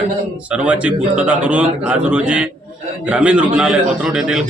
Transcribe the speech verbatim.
सर्वांची पूर्तता करून आज रोजी ग्रामीण रुग्णालय कोथरूड येथील